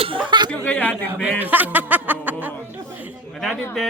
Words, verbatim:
Ito kay Ate Bes. Oo. Ate Bes.